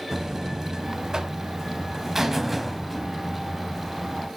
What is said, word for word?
(no speech)